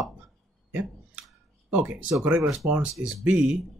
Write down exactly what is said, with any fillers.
up. Yeah. Okay, so correct response is B.